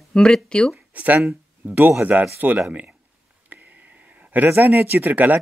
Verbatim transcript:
मृत्यु सन दो हज़ार सोलह में। रजा ने चित्रकला